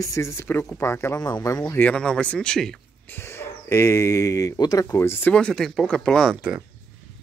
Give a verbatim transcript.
precisa se preocupar que ela não vai morrer, ela não vai sentir. É, outra coisa, se você tem pouca planta,